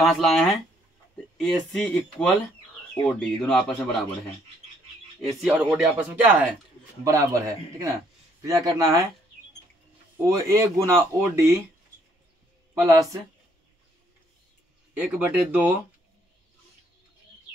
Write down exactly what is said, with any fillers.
कहाँ से लाए हैं, ए सी इक्वल ओ डी, दोनों आपस में बराबर है। ए सी और ओ डी आपस में क्या है, बराबर है, ठीक है ना। तो क्या करना है, ओ ए गुना ओ डी प्लस एक बटे दो